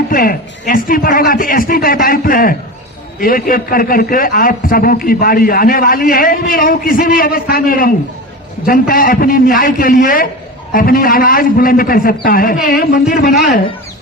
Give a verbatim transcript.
ST पर होगा तो एसटी का दायित्व है। एक एक कर करके आप सबों की बारी आने वाली है। भी रहूं, किसी भी अवस्था में रहूं, जनता अपनी न्याय के लिए अपनी आवाज बुलंद कर सकता है। मंदिर बना है